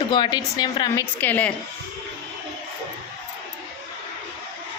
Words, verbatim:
got its name from its color.